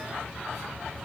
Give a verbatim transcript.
(no speech)